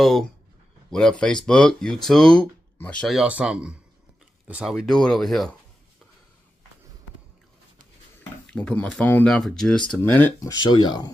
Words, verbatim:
What up, Facebook, YouTube? I'm gonna show y'all something. That's how we do it over here. I'm gonna put my phone down for just a minute. I'm gonna show y'all.